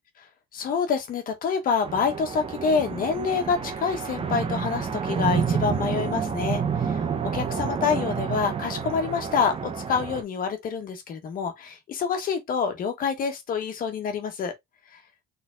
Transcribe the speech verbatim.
そうですね。例えば、バイト先で年齢が近い先輩と話すときが一番迷いますね。お客様対応では、かしこまりましたを使うように言われてるんですけれども、忙しいと了解ですと言いそうになります。